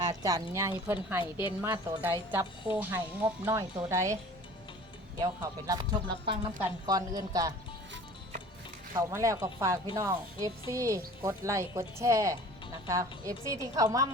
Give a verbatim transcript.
อาจารย์ใหญ่เพิ่นให้เด่นมาตัวใดจับคู่ให้งบน้อยตัวใดเดี๋ยวเขาไปรับชมรับฟังน้ำกันก่อนอื่นกะเขามาแล้วก็ฝากพี่น้อง เอฟ ซี กดไลค์กดแชร์นะคะ เอฟ ซี ที่เขามา